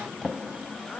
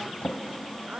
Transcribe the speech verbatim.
(no speech)